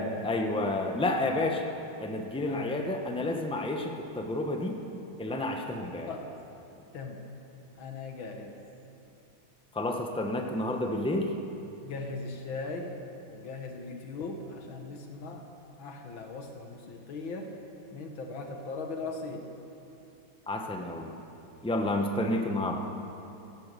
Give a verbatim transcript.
ايوه، لا يا باشا، انا تجيلي العياده انا لازم اعيشك التجربه دي اللي انا عشتها امبارح. تمام، انا جاهز. خلاص استناك النهارده بالليل. جهز الشاي وجهز اليوتيوب عشان نسمع احلى وصله موسيقيه من تبعات الطرب الاصيل. عسل قوي، يلا مستنيك النهارده.